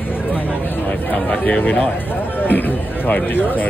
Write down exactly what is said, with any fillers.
I come back here every night. So just, so